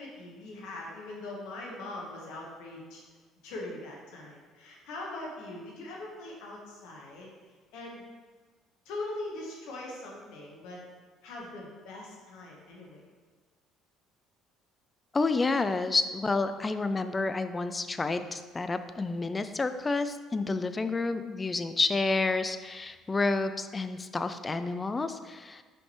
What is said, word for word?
activity we had, even though my mom was outraged during that time. How about you? Did you ever play outside and totally destroy something, but have the best time anyway? Oh, yes. Well, I remember I once tried to set up a mini circus in the living room using chairs, ropes, and stuffed animals.